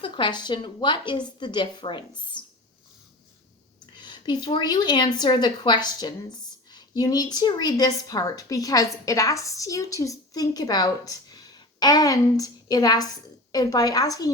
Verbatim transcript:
the question, what is the difference? Before you answer the questions, you need to read this part because it asks you to think about, and it asks, and by asking